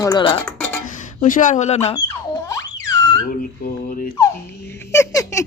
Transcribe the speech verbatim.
হলো না, হুঁশিয়ার হলো না, ভুল করেছি।